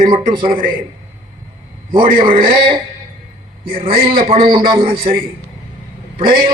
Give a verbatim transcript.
மட்டும் சொல்கிறேன், மோடி அவர்களே, நீ ரயிலில் பணம் கொண்டாலும் சரி, பிளெயின்